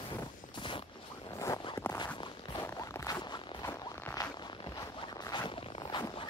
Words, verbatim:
(no speech)